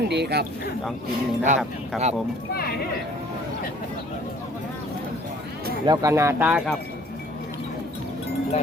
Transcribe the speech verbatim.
ดีครับลองกินนี่นะครับครับผมแล้วก็หน้าตาครับ